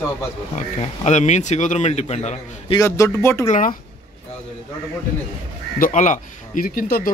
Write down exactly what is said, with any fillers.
Okay, ಅದೇ ಮೀನು ಸಿಗೋದ್ರ ಮೇಲೆ ಡಿಪೆಂಡ್ ಅಲ್ಲ. ಈಗ ದೊಡ್ಡ ಬೋಟುಗಳಣ್ಣ? ದೊಡ್ಡ ಬೋಟ್ ಅಲ್ಲ, ಇದಕ್ಕಿಂತ